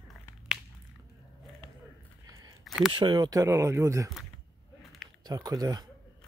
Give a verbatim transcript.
Kiša je oterala ljude, tako da